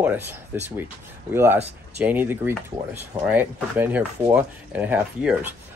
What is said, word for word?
tortoise this week. We lost Janie the Greek tortoise, all right? We've been here four and a half years.